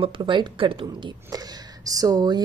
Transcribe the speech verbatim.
मैं प्रोवाइड कर दूँगी। सो so,